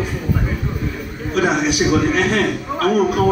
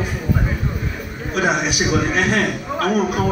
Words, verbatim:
ó dà ẹsẹ̀ kọ́ni ẹ̀hẹ́n àwọn nǹkan